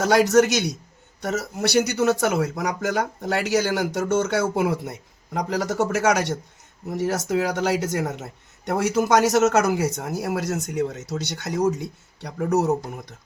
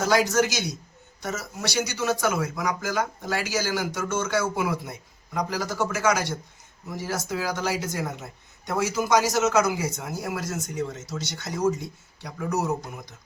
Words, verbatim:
Light जर गेली तर मशीन तिथूनच चालू होईल, पण आपल्याला लाईट गेल्यानंतर डोअर काय ओपन होत नाही. पण आपल्याला तर कपडे काढायचे म्हणजे जास्त वेळ आता लाईटच येणार नाही, तेव्हा इथून पाणी सगळं काढून घ्यायचं आणि एमर्जन्सी लेवर आहे थोडीशी खाली ओढली की आपलं डोअर ओपन होतं.